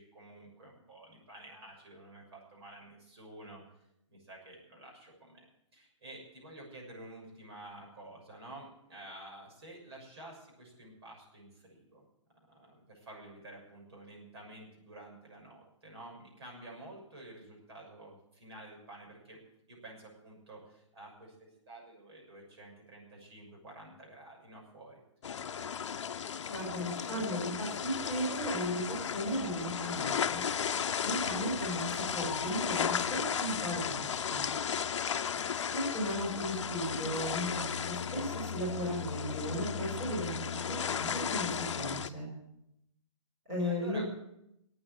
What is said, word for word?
Comunque un po' di pane acido non hai fatto male a nessuno, mi sa che lo lascio com'è. E ti voglio chiedere un'ultima cosa, no, ehm, se lasciassi questo impasto in frigo, ehm, per farlo lievitare appunto lentamente durante la notte, no, mi cambia molto il risultato finale del pane, perché io penso appunto a quest'estate dove dove c'è anche trentacinque, quaranta gradi, no, fuori. Guarda, quando ti passi il tempo la meditazione diventa E allora